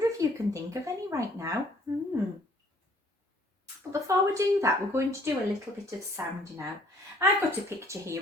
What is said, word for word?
if you can think of any right now. Hmm. But before we do that, we're going to do a little bit of sounding out. I've got a picture here